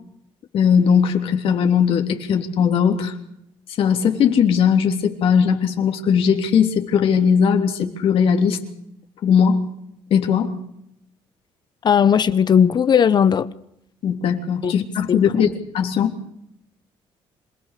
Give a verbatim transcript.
Euh, donc, je préfère vraiment de écrire de temps à autre. Ça, ça fait du bien, je sais pas. J'ai l'impression lorsque j'écris, c'est plus réalisable, c'est plus réaliste pour moi. Et toi? Alors moi, je suis plutôt Google Agenda. D'accord. Tu fais partie C'est de quelle génération?